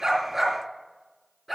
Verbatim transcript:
(no speech)